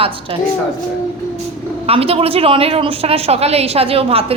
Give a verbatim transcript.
সাজটা আমি তো বলেছি রনের অনুষ্ঠানের সকালে এই সাজে ও ভাতের